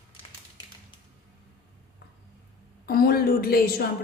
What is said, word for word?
અમૂલ દૂધ લઈશું આપણે.